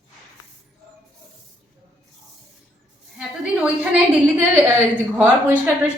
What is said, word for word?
এতদিন ওইখানে দিল্লিতে ঘর পরিষ্কার